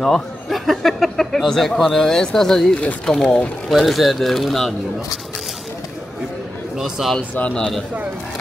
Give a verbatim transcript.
¿No? O sea, cuando estás allí es como, puede ser de un año, ¿no? No salsa, nada.